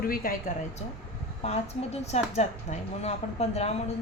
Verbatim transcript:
पूर्वी काय करायचो, पाचमधून सात जात नाही म्हणून आपण पंधरामधून